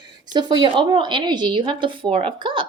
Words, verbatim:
So for your overall energy, you have the Four of Cups.